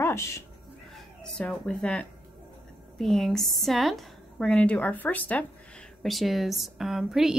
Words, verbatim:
brush. So with that being said, we're going to do our first step, which is um, pretty